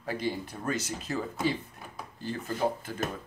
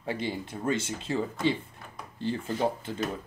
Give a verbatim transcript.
again to re-secure it if you forgot to do it